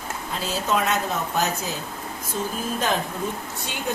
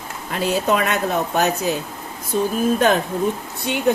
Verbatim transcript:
आनी हे तोंडाक लावपाचे सुंदर रुचीक